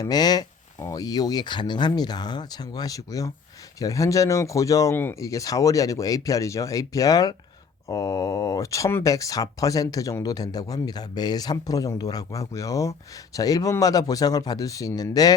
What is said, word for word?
그다음에 어, 이용이 가능합니다. 참고하시고요. 자, 현재는 고정 이게 사월이 아니고 에이피알이죠. 에이피알 어, 천백사 퍼센트 정도 된다고 합니다. 매일 삼 퍼센트 정도라고 하고요. 자, 일 분마다 보상을 받을 수 있는데